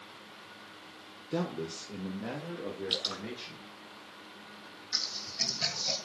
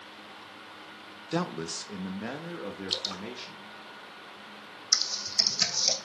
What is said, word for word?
doubtless in the manner of their formation.